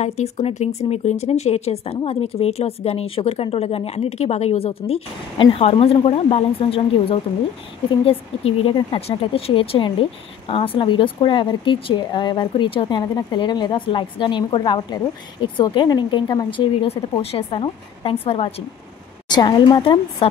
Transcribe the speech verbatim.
తీసుకున్న డ్రింక్స్ని మీ గురించి నేను షేర్ చేస్తాను. అది మీకు వెయిట్ లాస్ కానీ షుగర్ కంట్రోల్ కానీ అన్నిటికీ బాగా యూజ్ అవుతుంది అండ్ హార్మోన్స్ని కూడా బ్యాలెన్స్ ఉంచడానికి యూజ్ అవుతుంది. ఇఫ్ ఇన్ కేస్ మీకు ఈ వీడియో కనుక నచ్చినట్లయితే షేర్ చేయండి. అసలు నా వీడియోస్ కూడా ఎవరికి ఎవరికి రీచ్ అవుతాయి అనేది నాకు తెలియడం లేదు. అసలు లైక్స్ కానీ ఏమి కూడా రావట్లేదు. ఇట్స్ ఓకే, నేను ఇంకా ఇంకా మంచి వీడియోస్ అయితే పోస్ట్ చేస్తాను. Thanks for watching. ఛానల్ మాత్రం